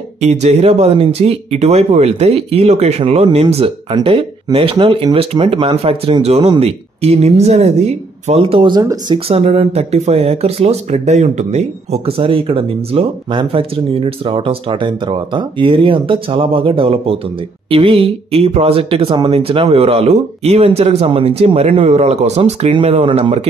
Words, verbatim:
ఈ జహీరాబాద్ నుంచి ఇటువైపు వెళ్తే ఈ లొకేషన్ లో నిమ్స్ అంటే నేషనల్ ఇన్వెస్ట్మెంట్ మ్యానుఫ్యాక్చరింగ్ జోన్ ఉంది. ఈ నిమ్స్ అనేది twelve thousand six hundred and thirty five acres లో స్ప్రెడ్ అయి ఉంటుంది. ఒక్కసారి ఇక్కడ నిమ్స్ లో మ్యానుఫ్యాక్చరింగ్ యూనిట్స్ రావడం స్టార్ట్ అయిన తర్వాత ఈ ఏరియా అంతా చాలా బాగా డెవలప్ అవుతుంది. ఇవి ఈ ప్రాజెక్ట్ కి సంబంధించిన వివరాలు. ఈ వెంచర్ కి సంబంధించి మరిన్ని వివరాల కోసం స్క్రీన్ మీద ఉన్న నెంబర్ కి